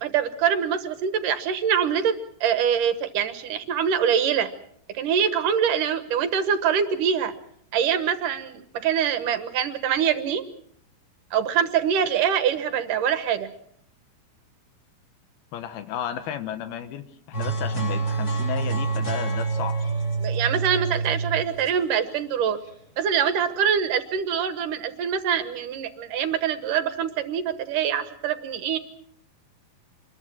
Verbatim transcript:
انت بتقارن بالمصري، بس انت ب... عشان احنا عملتك آآ آآ يعني عشان احنا عمله قليله، لكن هي كعمله لو, لو انت مثلا قارنت بيها ايام مثلا مكان مكان ب تمانية جنيه او ب خمسة جنيه هتلاقيها ايه الهبل ده ولا حاجه ولا حاجه. اه انا فاهم، انا ما دي احنا بس عشان بقت خمسينية دي فده ده صعب. يعني مثلا انا سالت عليه مش عارفه لقيتها تقريبا ب ألفين دولار، مثلا لو انت هتقارن ال ألفين دولار دول من ألفين مثلا من, من, من ايام ما كان الدولار ب خمسة جنيه، فانت تلاقي عشرة آلاف جنيه ايه